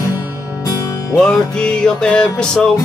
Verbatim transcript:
worthy of every soul.